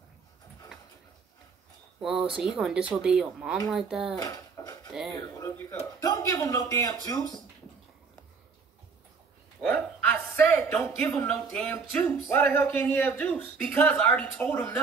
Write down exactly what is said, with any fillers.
Whoa, so you gonna disobey your mom like that? Dang. Don't give him no damn juice. What? I said don't give him no damn juice. Why the hell can't he have juice? Because I already told him no.